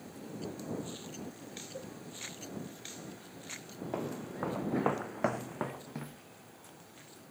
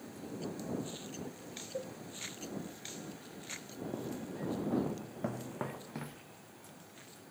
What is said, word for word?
(no speech)